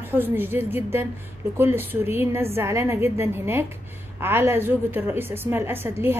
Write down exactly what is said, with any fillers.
حزن شديد جدا لكل السوريين، ناس زعلانه جدا هناك على زوجة الرئيس اسماء الاسد ليها